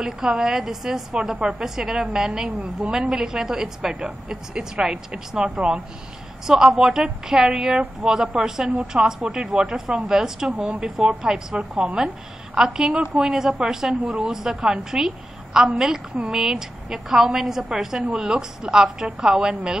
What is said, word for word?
लिखा हुआ है this is for the purpose कि अगर मैन नहीं वुमेन भी लिख रहे हैं तो it's better, it's it's right, it's not wrong. So a water carrier was a person who transported water from wells to home before pipes were common. A king or queen is a person who rules the country. A milkmaid या cowman is a person who looks after cow and milk.